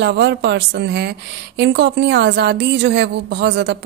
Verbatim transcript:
lover person है, इनको अपनी आज़ादी जो है वो बहुत ज़्यादा